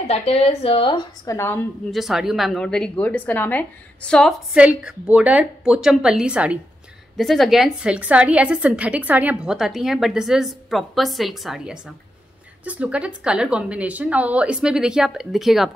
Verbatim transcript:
That is uh, इसका नाम मुझे साड़ियों में I am not very good, इसका नाम है soft silk border Pochampally sari. This is again silk sari. ऐसे सिंथेटिक साड़ियाँ बहुत आती हैं but this is proper silk sari. ऐसा just look at its colour combination. और इसमें भी देखिए आप दिखेगा आपको